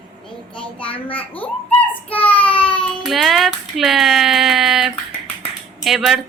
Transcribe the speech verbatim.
Clap clap. এবার